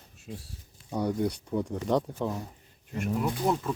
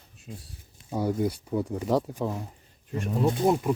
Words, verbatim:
Щось. Але десь тверда така. Чуєш, воно